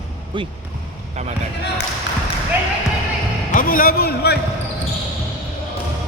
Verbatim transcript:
Uy! Tama, tama. Habol, habol! Wait!